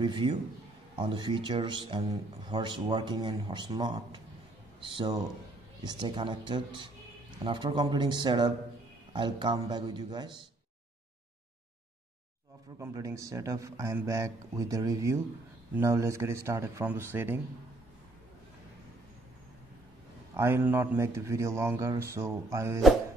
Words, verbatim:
review on the features and what's working and what's not. So stay connected, and after completing setup I'll come back with you guys. After completing setup I am back with the review. Now let's get started from the setting. I will not make the video longer, so I will